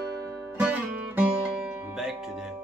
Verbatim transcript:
(no speech)